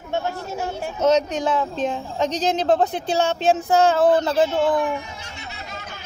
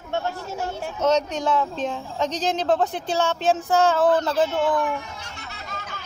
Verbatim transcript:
Babasin natin. Oh, tilapia. Agi dyan ni babas si tilapian sa. Oh, nagado.